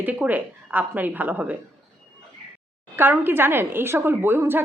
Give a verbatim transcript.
এতে করে আপনারই ভালো হবে। কারণ কি জানেন, এই সকল বয়ুম